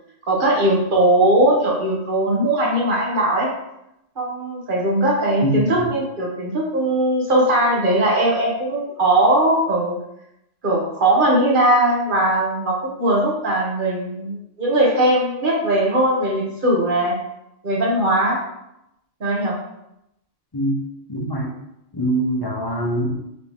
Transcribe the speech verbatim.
có các yếu tố kiểu yếu tố ngũ hành như mà anh bảo ấy, không phải dùng các cái kiến thức như kiểu kiến thức sâu xa như đấy là em em cũng khó kiểu, kiểu khó mà nghĩ ra, và nó cũng vừa giúp là người những người xem biết về hơn về lịch sử này, về văn hóa rồi anh nhỉ. Ừ, đúng rồi. Ừ, kiểu à,